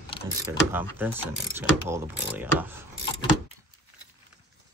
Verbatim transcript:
I'm just going to pump this and it's going to pull the pulley off.